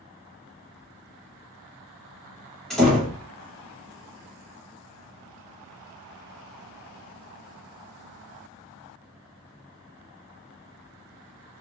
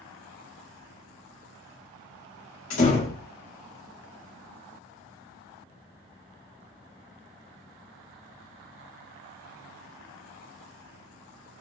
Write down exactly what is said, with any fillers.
(no speech)